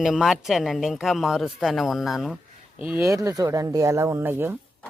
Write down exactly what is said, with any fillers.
నేను మార్చానండి, ఇంకా మారుస్తూనే ఉన్నాను. ఈ ఏర్లు చూడండి ఎలా ఉన్నాయో.